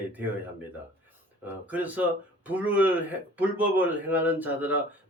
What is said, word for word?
되어야 합니다. 어, 그래서 불을 해, 불법을 행하는 자들아